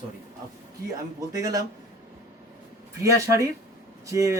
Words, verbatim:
sorry কি আমি বলতে গেলাম, প্রিয়া শাড়ির যে